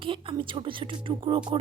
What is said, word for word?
আমি ছোট ছোট টুকরো করে